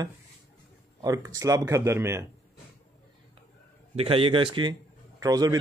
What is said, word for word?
और स्लब खद्दर में है। दिखाइएगा इसकी ट्राउज़र भी